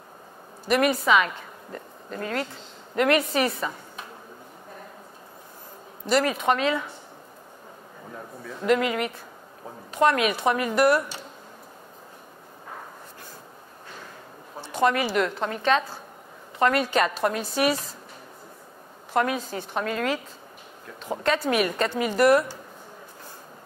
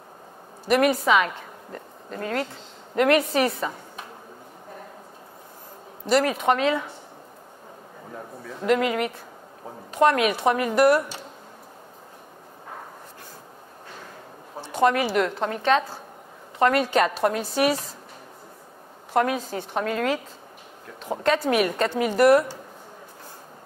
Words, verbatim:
deux mille cinq, deux mille huit, deux mille six, deux mille, trois mille, on est à combien? deux mille huit, trois mille, trois mille deux, trois mille deux, trois mille quatre, trois mille quatre, trois mille six, trois mille six, trois mille huit, quatre mille, quatre mille deux,